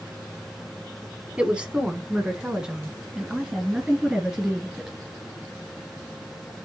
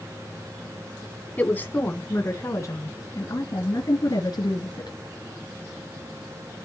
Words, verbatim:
It was Thorn who murdered Hallijohn, and I had nothing whatever to do with it."